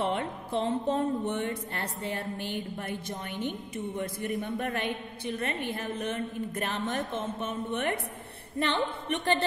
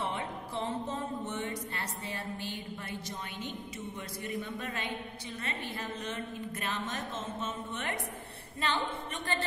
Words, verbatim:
called compound words as they are made by joining two words. You remember, right, children? We have learned in grammar compound words. Now look at the